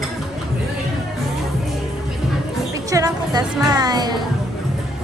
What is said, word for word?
Picture lang kita, smile.